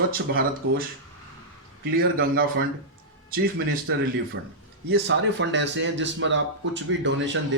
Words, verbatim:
स्वच्छ भारत कोष, clear Ganga fund, chief minister relief fund, ये सारे फंड ऐसे हैं जिसमें आप कुछ भी डोनेशन दे